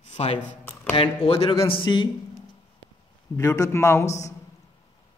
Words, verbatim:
five. And over there you can see Bluetooth mouse,